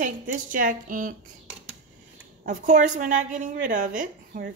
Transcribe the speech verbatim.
Take this Jack ink. Of course, we're not getting rid of it. We're